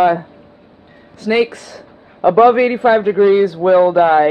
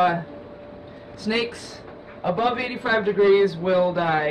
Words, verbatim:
Uh, snakes above eighty-five degrees will die.